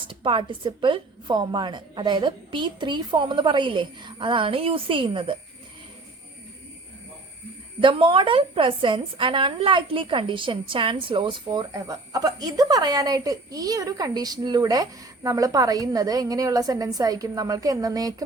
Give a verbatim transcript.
Participle ഫോമാണ്, അതായത് P three form എന്ന് പറയില്ലേ, അതാണ് യൂസ് ചെയ്യുന്നത്. The model presents an unlikely condition, chance loss forever. അപ്പൊ ഇത് പറയാനായിട്ട് ഈ ഒരു കണ്ടീഷനിലൂടെ നമ്മൾ പറയുന്നത് എങ്ങനെയുള്ള സെന്റൻസ് ആയിരിക്കും, നമ്മൾക്ക് എന്നേക്കും